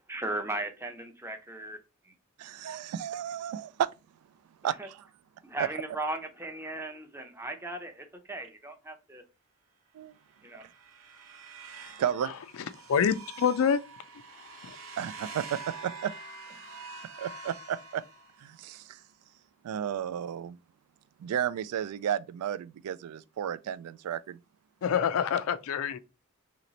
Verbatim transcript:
For my attendance record, having the wrong opinions, and I got it. It's okay. You don't have to, you know. Cover. What are you people doing? Oh. Jeremy says he got demoted because of his poor attendance record. Jerry.